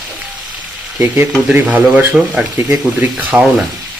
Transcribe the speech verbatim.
কে কে কুঁদরি ভালোবাসো আর কে কে কুঁদরি খাও না